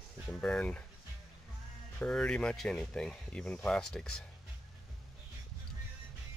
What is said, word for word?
You can burn pretty much anything, even plastics.